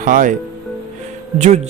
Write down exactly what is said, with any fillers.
हाय जो